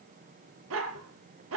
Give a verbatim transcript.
(no speech)